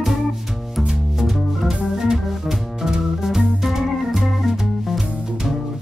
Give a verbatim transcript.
(no speech)